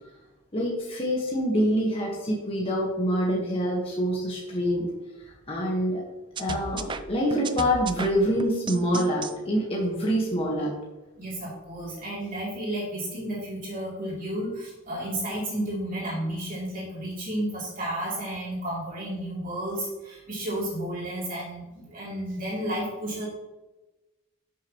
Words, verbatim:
Like facing daily hardship without modern help shows the strength, and uh, life requires bravery in small act, in every small act. Yes, of course. And I feel like visiting the future could give uh, insights into human ambitions, like reaching for stars and conquering new worlds, which shows boldness and and then life pushes